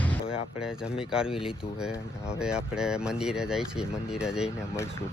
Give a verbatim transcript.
હવે આપણે જમી કાઢવી લીધું છે, હવે આપણે મંદિરે જાય છીએ, મંદિરે જઈને મળશું.